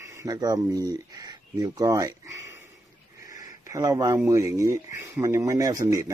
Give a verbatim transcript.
แล้วก็มีนิ้วก้อยถ้าเราวางมืออย่างนี้มันยังไม่แนบสนิท